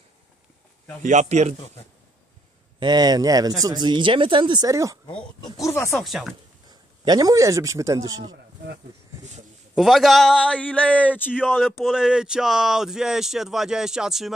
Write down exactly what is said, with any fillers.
Ja pier... Nie, nie wiem, co, idziemy tędy, serio? No, no kurwa, co chciał? Ja nie mówię, żebyśmy tędy szli. Uwaga, i leci, ale poleciał, dwieście dwadzieścia trzy